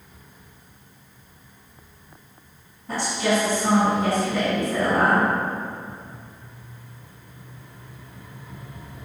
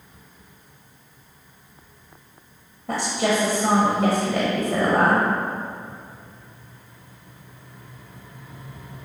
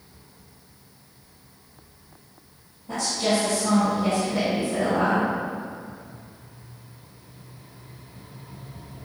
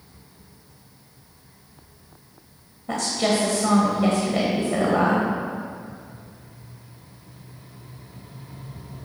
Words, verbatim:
That's just a song of yesterday, he said aloud.